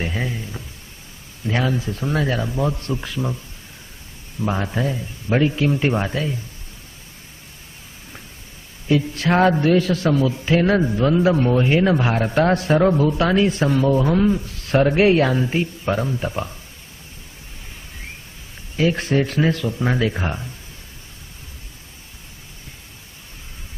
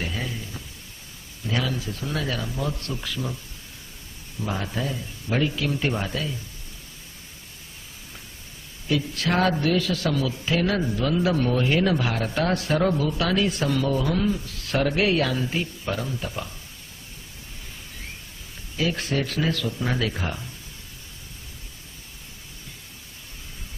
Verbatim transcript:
हैं। ध्यान से सुनना जरा, बहुत सूक्ष्म बात है, बड़ी कीमती बात है। इच्छा द्वेष समुत्थेन द्वंद्व मोहेन भारता सर्वभूतानि सम्मोहम सर्गे यान्ति परम तपा। एक सेठ ने स्वप्न देखा,